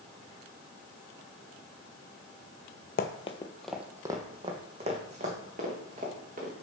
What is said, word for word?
(no speech)